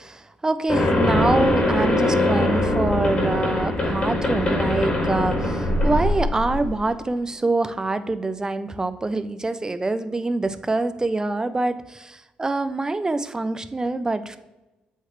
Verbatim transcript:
Okay, now I'm just going for uh, bathroom. Like, uh, why are bathrooms so hard to design properly? Just it has been discussed here, but uh, mine is functional but